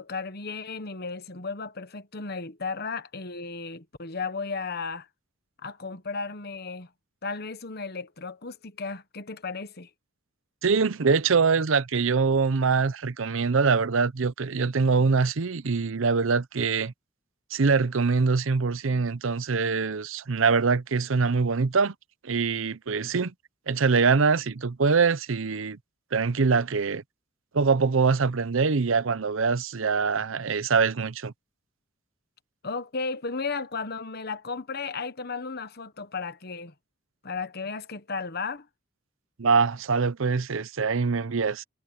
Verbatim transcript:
tocar bien y me desenvuelva perfecto en la guitarra, eh, pues ya voy a, a comprarme tal vez una electroacústica. ¿Qué te parece? Sí, de hecho es la que yo más recomiendo, la verdad, yo, que- yo tengo una así y la verdad que sí la recomiendo cien por ciento. Entonces la verdad que suena muy bonito y pues sí, échale ganas si tú puedes y tranquila que poco a poco vas a aprender y ya cuando veas ya eh, sabes mucho. Ok, pues mira, cuando me la compre, ahí te mando una foto para que, para que veas qué tal va. Va, sale pues, este, ahí me envías.